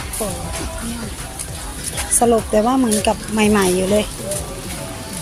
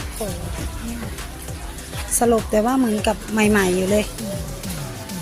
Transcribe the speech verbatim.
สลบแต่ว่าเหมือนกับใหม่ๆอยู่เลย